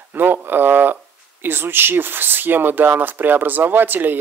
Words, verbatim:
Но изучив схемы данных преобразователя,